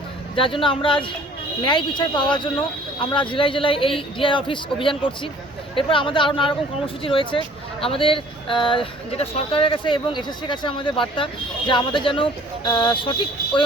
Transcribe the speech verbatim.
যার জন্য আমরা আজ ন্যায় বিচার পাওয়ার জন্য আমরা জেলায় জেলায় এই ডিআই অফিস অভিযান করছি। এরপর আমাদের আরও নানা রকম কর্মসূচি রয়েছে। আমাদের যেটা সরকারের কাছে এবং এসএসসির কাছে আমাদের বার্তা যে আমাদের যেন সঠিক